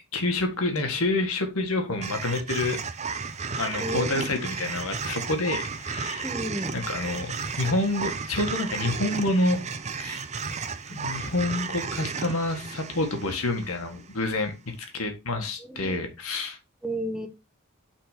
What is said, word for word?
給食、なんか就職情報をまとめてるあのポータルサイトみたいなのがあって、そこでなんかあの日本語、ちょうどなんか日本語の日本語カスタマーサポート募集みたいなのを偶然見つけまして、